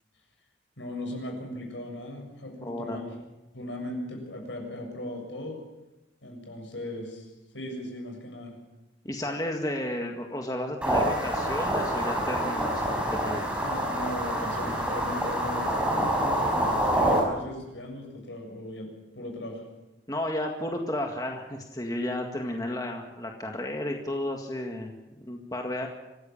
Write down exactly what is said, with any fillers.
No, no se me ha complicado nada. Ahora, Afortunadamente he, he- he aprobado todo. Entonces, sí, sí, sí, más que nada. ¿y sales de, o sea, vas a tener vacaciones o ya terminas completamente? ¿Qué estás estudiando? ¿Estás tra- o ya puro trabajo? No, ya puro trabajar. Este, yo ya terminé la, la carrera y todo hace un par de años.